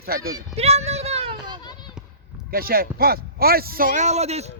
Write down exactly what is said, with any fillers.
Ferdi özür. Bir anlamda anlamadım. Geçer. Pas. Ay sağ ayağla diz.